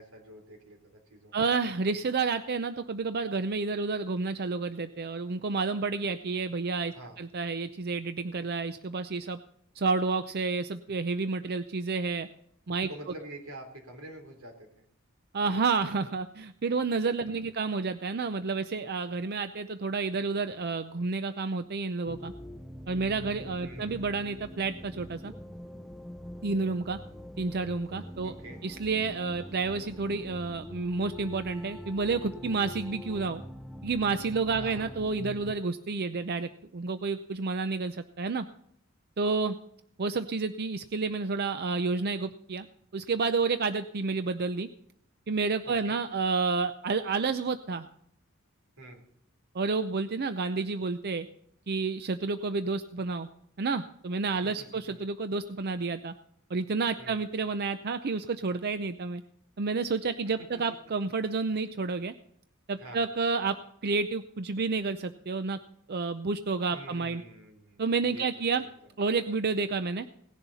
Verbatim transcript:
ऐसा जो देख लेता था चीज़ों अ, को? रिश्तेदार आते हैं ना तो कभी-कभार घर में इधर-उधर घूमना चालू कर देते हैं और उनको मालूम पड़ गया कि ये भैया ऐसा हाँ, करता है, ये चीज़ें एडिटिंग कर रहा है, इसके पास ये सब साउंड बॉक्स है, ये सब हेवी मटेरियल चीज़ें हैं, तो माइक मतलब ये क्या आपके कमरे में घुस जाते थे? अ, हाँ, फिर वो नज़र लगने के काम हो जाता है ना मतलब ऐसे अ, घर में आते हैं तो थोड़ा इधर-उधर अ, घूमने का काम होता ही है इन लोगों का। और मेरा घर अ, इतना भी हुँ, बड़ा नहीं था, फ्लैट था छोटा-सा, तीन रूम का, तीन चार रूम का, तो ओके। इसलिए अ, प्राइवेसी थोड़ी अ, मोस्ट इम्पोर्टेंट है। फिर भले खुद की मासी भी क्यों ना हो, क्योंकि मासी लोग आ गए ना हाँ, तो वो इधर-उधर घुसते ही है डायरेक्ट, उनको कोई कुछ मना नहीं कर सकता, है ना? तो वो सब चीज़ें थी, इसके लिए मैंने थोड़ा अ, योजनाएँ गुप्त किया। उसके बाद और एक आदत थी मेरी बदल दी, कि मेरे को है ओके। ना अ, आल आलस बहुत था हुँ, और वो बोलते हैं ना गांधी जी बोलते हैं कि शत्रु को भी दोस्त बनाओ, है ना? तो मैंने हुँ, आलस हुँ, को हुँ, शत्रु को दोस्त बना दिया था और इतना अच्छा हुँ, मित्र बनाया था कि उसको छोड़ता ही नहीं था मैं। तो मैंने सोचा कि जब तक आप कंफर्ट ज़ोन नहीं छोड़ोगे, तब हाँ, तक आप क्रिएटिव कुछ भी नहीं कर सकते हो, ना अ, बूस्ट होगा आपका माइंड। तो मैंने हुँ, क्या किया बिल्कुल, बिल्कुल। और एक वीडियो देखा मैंने